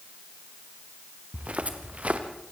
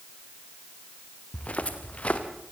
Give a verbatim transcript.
(no speech)